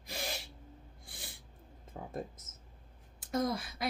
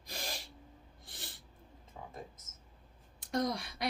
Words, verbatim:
Tropics. Oh, I